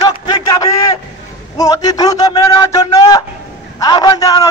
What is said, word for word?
শক্তির দাবি অতি দ্রুত মেনে নেওয়ার জন্য আহ্বান জানানো